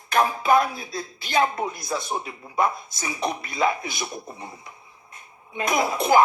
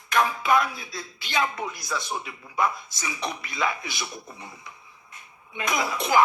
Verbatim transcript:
campagne de diabolisation de Bumba, c'est Ngobila et Jokoko Mulumba. Pourquoi?